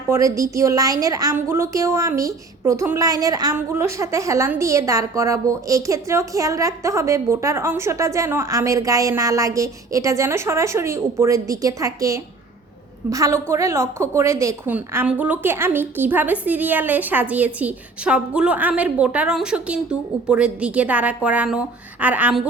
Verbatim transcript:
পরে দ্বিতীয় লাইনের আমগুলোকেও আমি প্রথম লাইনের আমগুলোর সাথে হেলান দিয়ে দাঁড় করাবো। এক্ষেত্রেও খেয়াল রাখতে হবে বোটার অংশটা যেন আমের গায়ে না লাগে, এটা যেন সরাসরি উপরের দিকে থাকে। ভালো করে লক্ষ্য করে দেখুন আমগুলোকে আমি কিভাবে সিরিয়ালে সাজিয়েছি। সবগুলো আমের বোটার অংশ কিন্তু উপরের দিকে দাঁড়া করানো, আর আমগুলো